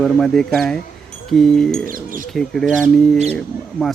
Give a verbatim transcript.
मध्ये काय आहे की खेकडे आणि मासे